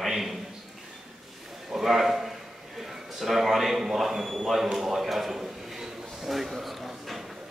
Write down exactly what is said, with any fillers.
وبعد السلام عليكم ورحمة الله وبركاته.